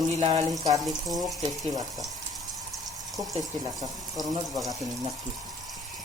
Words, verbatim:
फोडणी लावायला ही कारली खूप टेस्टी वाटतं, खूप टेस्टी लागतं. करूनच बघा तुम्ही नक्की.